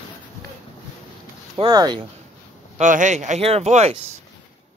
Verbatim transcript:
Where are you? Oh, hey, I hear a voice.